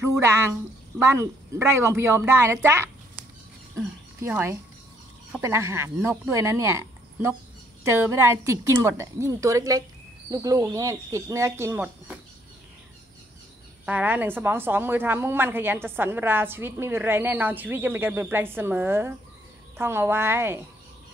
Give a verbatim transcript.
พลูด่างบ้านไร่วังพยอมได้นะจ๊ะพี่หอยเขาเป็นอาหารนกด้วยนะเนี่ยนกเจอไม่ได้จิกกินหมดยิ่งตัวเล็กๆลูกๆเนี่ยจิกเนื้อกินหมดตายละหนึ่งสมองสองมือทำมุ่งมั่นขยันจัดสรรเวลาชีวิตไม่มีอะไรแน่นอนชีวิตยังมีการเปลี่ยนแปลงเสมอท่องเอาไว้